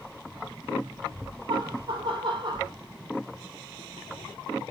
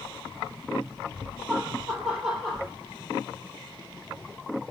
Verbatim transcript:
(no speech)